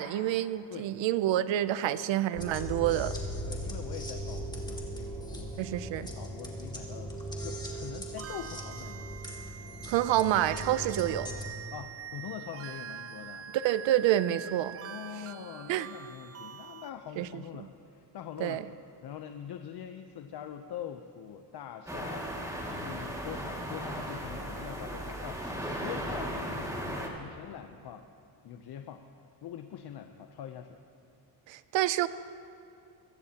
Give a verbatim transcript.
因为英国这个海鲜还是蛮多的。因为我也在搞。是是是。啊，我可以买到，可能哎豆腐好买吗？很好买，超市就有。啊，普通的超市也有吗？英国的？对对对，没错。哦，那没问题，那那好弄了，那好弄了。对。然后呢，你就直接依次加入豆腐、大蒜、多多放嫌懒的话，你就直接放。如果你不嫌懒的话，焯一下水。但是